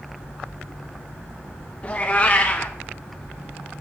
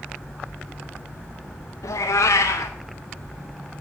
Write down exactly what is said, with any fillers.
(no speech)